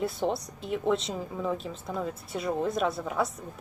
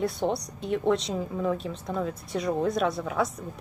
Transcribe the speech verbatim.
пылесос, и очень многим становится тяжело из раза в раз